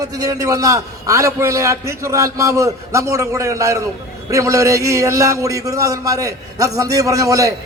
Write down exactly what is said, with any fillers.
ചെയ്യേണ്ടി വന്ന ആലപ്പുഴയിലെ ആ ടീച്ചറുടെ ആത്മാവ് നമ്മുടെ കൂടെ ഉണ്ടായിരുന്നു. പ്രിയമുള്ളവരെ, ഈ എല്ലാം കൂടി ഗുരുനാഥന്മാരെ സന്ധ്യ പറഞ്ഞ പോലെ